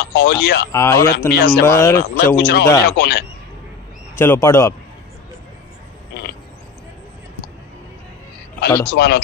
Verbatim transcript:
औलिया आयत नंबर चौदह कौन है? चलो पढ़ो आप। अल्लाह सुब्हानहू